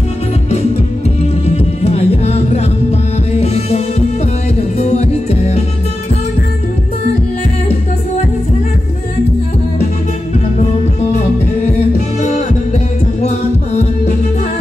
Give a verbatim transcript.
ถ้าอยากรำไปคงไปจะสวยแจ่มเอานั่นมันแหลมก็สวยฉลับเหมือนกันขนมหม้อแกงหน้าดังแดงช่างหวานมัน